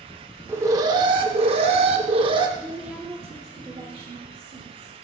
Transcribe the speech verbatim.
The reality is the direction of the seeds.